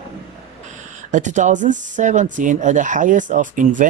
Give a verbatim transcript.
Uh, two thousand seventeen, uh, the highest of investment